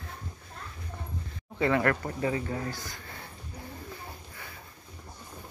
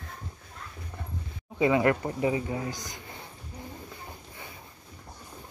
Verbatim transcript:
Okay lang airport dari guys.